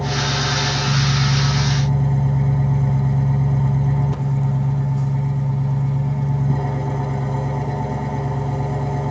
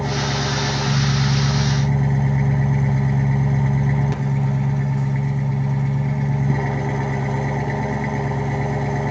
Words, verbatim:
(no speech)